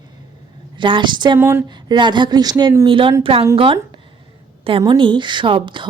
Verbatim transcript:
রাস যেমন রাধাকৃষ্ণের মিলন প্রাঙ্গণ, তেমনি সব